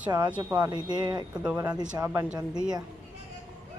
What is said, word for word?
ਚਾਹ ਚ ਪਾ ਲਈਦੇ, ਇੱਕ ਦੋ ਵਾਰਾਂ ਦੀ ਚਾਹ ਬਣ ਜਾਂਦੀ ਆ।